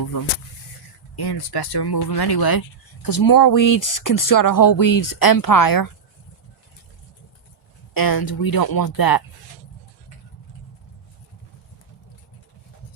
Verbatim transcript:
them. And it's best to remove them anyway, because more weeds can start a whole weeds empire, and we don't want that.